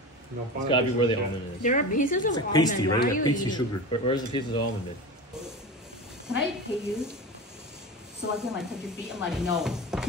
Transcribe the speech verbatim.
It's gotta be where the almond is. There are pieces of almond. It's like pasty, right? Like pasty sugar. Where, where's the pieces of almond? Can I pay you so I can like touch your feet? I'm like, no.